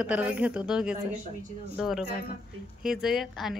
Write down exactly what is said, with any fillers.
तर घेतो दोघेच दोर बघा हे ज एक आणि